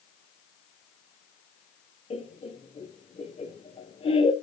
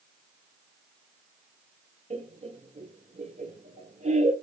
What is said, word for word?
(no speech)